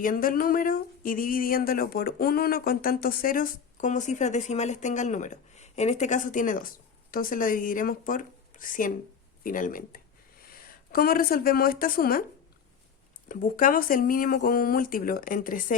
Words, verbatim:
dividiendo el número y dividiéndolo por un uno con tantos ceros como cifras decimales tenga el número. En este caso tiene dos, entonces lo dividiremos por cien finalmente. ¿Cómo resolvemos esta suma? Buscamos el mínimo común múltiplo entre seis